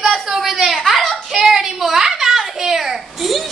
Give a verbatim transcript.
bus over there. I don't care anymore. I'm out of here.